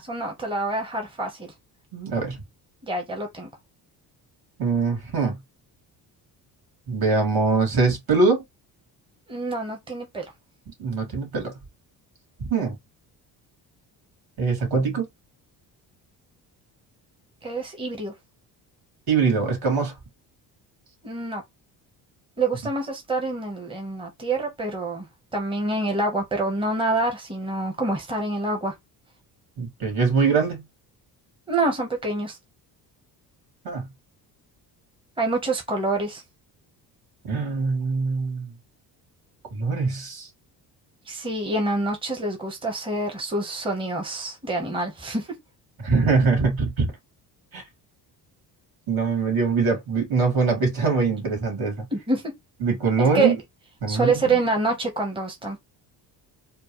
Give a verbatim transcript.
Eso no, te la voy a dejar fácil. A ver. Ya, ya lo tengo. Uh-huh. Veamos, ¿es peludo? No, no tiene pelo. No tiene pelo. Hmm. ¿Es acuático? Es híbrido. Híbrido, escamoso. No. Le gusta más estar en, el, en la tierra, pero también en el agua, pero no nadar, sino como estar en el agua. ¿Es muy grande? No, son pequeños. Ah. Hay muchos colores. Mm, colores. Sí, y en las noches les gusta hacer sus sonidos de animal. No me dio vida, no fue una pista muy interesante esa. De Es colores. que suele ser en la noche cuando están